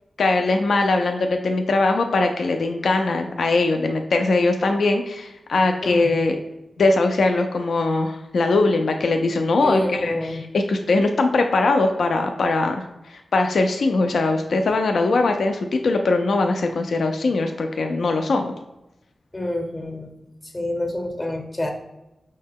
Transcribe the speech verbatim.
caerles mal hablándoles de mi trabajo para que les den ganas a ellos de meterse ellos también a que desahuciarlos como la Dublin, va que les dicen, no, es que, Mm, es que ustedes no están preparados para, para, para ser seniors, o sea, ustedes se van a graduar, van a tener su título, pero no van a ser considerados seniors porque no lo son. ujú. Sí, no somos tan chat.